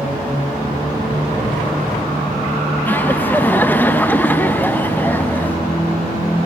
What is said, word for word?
(no speech)